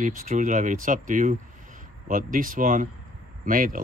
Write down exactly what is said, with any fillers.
Phillips screwdriver, it's up to you. But this one made a